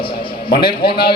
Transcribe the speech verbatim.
મને ફોન આવ્યો